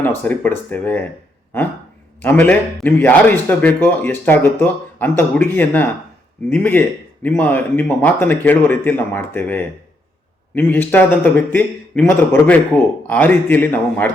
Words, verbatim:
ನಾವು ಸರಿಪಡಿಸ್ತೇವೆ. ಆಮೇಲೆ ನಿಮ್ಗೆ ಯಾರು ಇಷ್ಟ ಬೇಕೋ ಎಷ್ಟಾಗುತ್ತೋ ಅಂಥ ಹುಡುಗಿಯನ್ನು ನಿಮಗೆ ನಿಮ್ಮ ನಿಮ್ಮ ಮಾತನ್ನು ಕೇಳುವ ರೀತಿಯಲ್ಲಿ ನಾವು ಮಾಡ್ತೇವೆ. ನಿಮ್ಗೆ ಇಷ್ಟ ಆದಂಥ ವ್ಯಕ್ತಿ ನಿಮ್ಮ ಹತ್ರ ಬರಬೇಕು, ಆ ರೀತಿಯಲ್ಲಿ ನಾವು ಮಾಡ್ತೇವೆ.